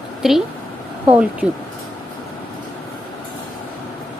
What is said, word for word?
three whole cube.